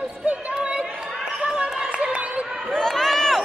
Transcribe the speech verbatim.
Let's keep going. Go on, Ashley.